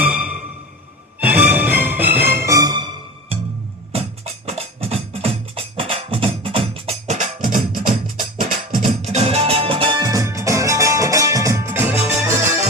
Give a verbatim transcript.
(no speech)